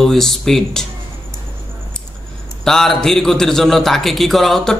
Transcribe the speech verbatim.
Speed, তার ধীর গতির জন্য তাকে কি করা হতো?